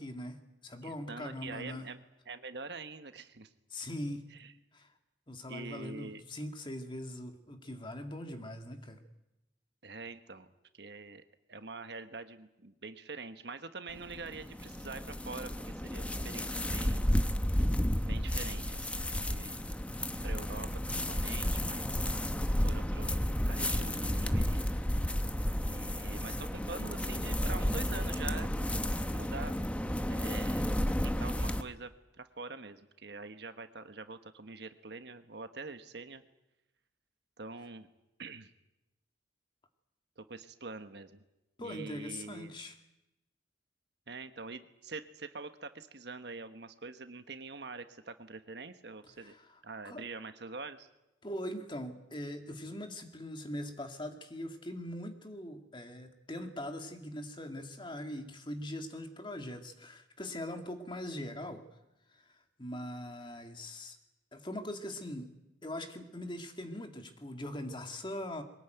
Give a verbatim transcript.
aqui, né? Isso é bom pra Estando aqui, caramba, aí é, né? é, é melhor ainda. Sim, o salário valendo E cinco, seis vezes o, o que vale é bom demais, né, cara? é, então, porque é, é uma realidade bem diferente. Mas eu também não ligaria de precisar ir para fora, porque seria uma experiência bem, bem diferente, assim. Ir para Europa principalmente, mas por outro lugares eu também iria. E, mas estou com planos assim de ficar uns dois anos já, estudar, é, tentar alguma coisa para fora mesmo, porque aí já vai tá, já vou estar como engenheiro pleno ou até sênior. Então, tô com esses planos mesmo. Pô, E interessante. é, então, e você falou que tá pesquisando aí algumas coisas, cê não tem nenhuma área que você tá com preferência ou que você ah, brilha mais seus olhos? Pô, então, é, eu fiz uma disciplina no semestre passado que eu fiquei muito é, tentado a seguir nessa, nessa área aí, que foi de gestão de projetos. Tipo assim, ela é um pouco mais geral, mas foi uma coisa que, assim, eu acho que eu me identifiquei muito, tipo, de organização,